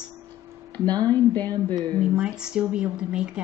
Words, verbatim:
Nine bamboo. We might still be able to make that